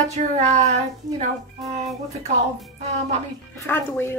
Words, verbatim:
Got your, uh, you know, uh, what's it called, uh, mommy? Hot Wheels.